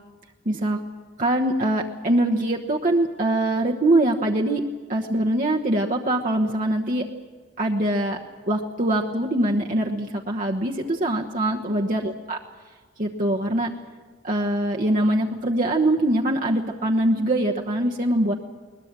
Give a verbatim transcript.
Misalkan, eee, energi itu kan, eee, ritme ya, Kak. Jadi, eee, sebenarnya tidak apa-apa kalau misalkan nanti ada waktu-waktu di mana energi Kakak habis, itu sangat-sangat wajar loh, Kak, gitu. Karena, eee, ya namanya pekerjaan mungkin ya kan ada tekanan juga ya, tekanan misalnya membuat